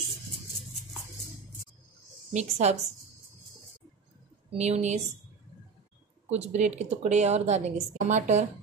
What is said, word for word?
mix herbs, mayonnaise, कुछ bread के टुकड़े और डालेंगे इसके, टमाटर,